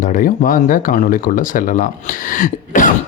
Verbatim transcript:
அடையும். வாங்க காணொளிக்குள்ளே செல்லலாம்.